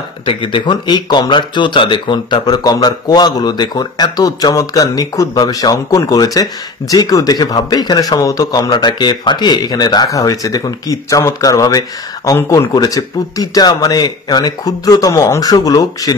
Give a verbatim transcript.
এটাকে দেখুন, এই কমলার চোচা দেখুন, তারপরে কমলার কোয়াগুলো দেখুন, এত চমৎকার নিখুঁত ভাবে সে অঙ্কন করেছে যে কেউ দেখে ভাববে এখানে সম্ভবত কমলাটাকে ফাটিয়ে এখানে রাখা হয়েছে। দেখুন কি চমৎকার ভাবে অঙ্কন করেছে, প্রতিটা মানে মানে ক্ষুদ্রতম অংশগুলো সে